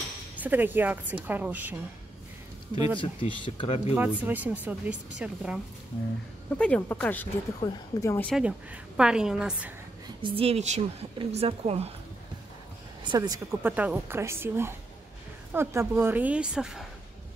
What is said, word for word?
Смотри, какие акции хорошие. тридцать тысяч, корабелуги. двадцать восемьсот, двести пятьдесят грамм. Mm. Ну, пойдем, покажешь, где ты ходишь, где мы сядем. Парень у нас с девичьим рюкзаком. Смотрите, какой потолок красивый. Вот табло рейсов.